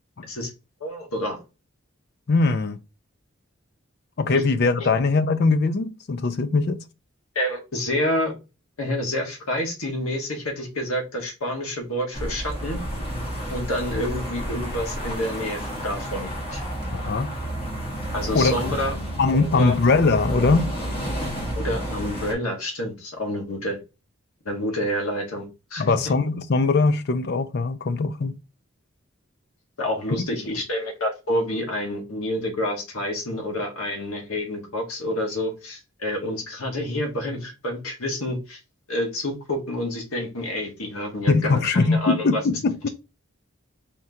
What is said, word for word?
Es ist unbekannt. Hm. Okay, wie wäre deine Herleitung gewesen? Das interessiert mich jetzt. Ähm, sehr, äh, sehr freistilmäßig hätte ich gesagt, das spanische Wort für Schatten und dann irgendwie irgendwas in der Nähe davon. Aha. Also oder Sombra. Um, Umbrella, oder? Oder Umbrella, stimmt, das ist auch eine gute, eine gute Herleitung. Aber Som Sombra stimmt auch, ja, kommt auch hin. Auch lustig, ich stelle mir gerade vor, wie ein Neil deGrasse Tyson oder ein Hayden Cox oder so äh, uns gerade hier beim, beim Quizzen äh, zugucken und sich denken, ey, die haben ja gar keine Ahnung, was ist denn